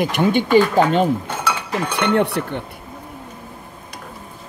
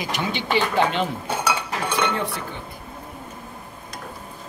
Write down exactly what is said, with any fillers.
경직되어 있다면 좀 재미없을 것 같아요.